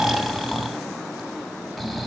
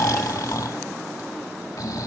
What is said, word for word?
(no speech)